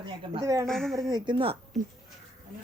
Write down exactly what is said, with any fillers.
ഇത് വേണമെന്ന് പറഞ്ഞ് നിൽക്കുന്ന